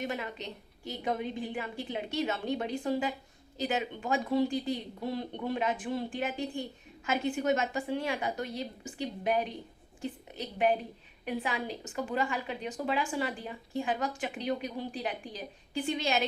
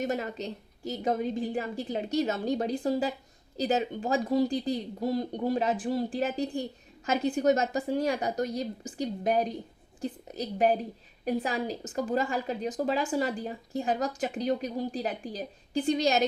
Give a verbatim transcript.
बना के कि गौरी भील नाम की एक लड़की रमणी बड़ी सुंदर, इधर बहुत घूमती थी, घूम घूम रहा झूमती रहती थी, हर किसी को ये बात पसंद नहीं आता। तो ये उसकी बैरी किस एक बैरी इंसान ने उसका बुरा हाल कर दिया, उसको बड़ा सुना दिया कि हर वक्त चक्री होके घूमती रहती है, किसी भी एरे